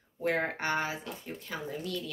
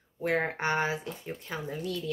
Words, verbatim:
Whereas if you count the median,